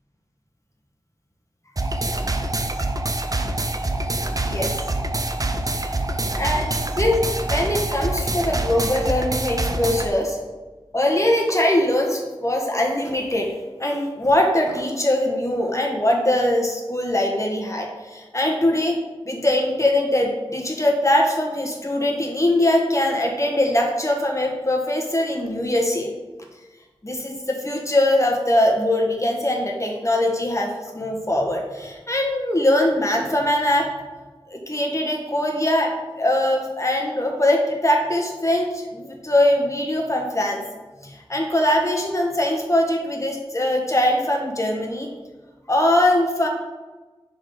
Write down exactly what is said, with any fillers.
Yes. And with, when it comes to the global learning exposures, earlier a child learns was unlimited and what the teacher knew and what the school library had. And today, with the internet and digital platforms, a student in India can attend a lecture from a professor in U S A. This is the future of the world, we can say, and the technology has moved forward. And learn math from an app, created a Korea, uh, and polit- practice French through a video from France, and collaboration on science project with a uh, child from Germany, all from